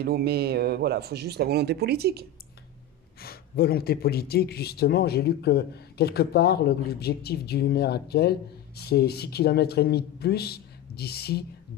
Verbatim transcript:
Mais euh, voilà, il faut juste la volonté politique. Volonté politique, justement, j'ai lu que quelque part, l'objectif du maire actuel, c'est six kilomètres et demi de plus d'ici